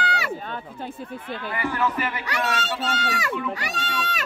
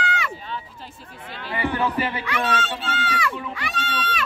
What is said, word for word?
Ah putain, il s'est fait serrer. C'est lancé avec euh,